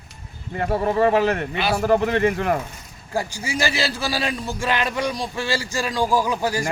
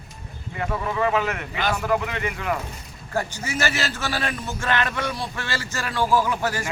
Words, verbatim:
మీరు అసలు ఒక రూపాయి కూడా పడలేదు, మీ సొంత డబ్బుతో మీరు చేయించుకున్నారు. ఖచ్చితంగా చేయించుకున్నానండి. ముగ్గురు ఆడపిల్లలు ముప్పై వేలు ఇచ్చారండి, ఒక్కొక్కరు పదిహేను